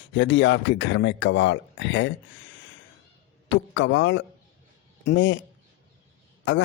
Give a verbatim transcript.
यदि आपके घर में कबाड़ है तो कबाड़ में